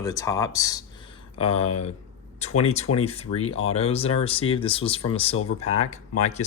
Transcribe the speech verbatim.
the Topps uh, twenty twenty-three autos that I received. This was from a silver pack. Mike